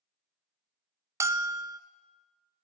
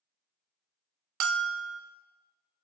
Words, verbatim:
(no speech)